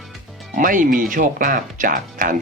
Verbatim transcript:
ไม่มีโชคลาภจากการ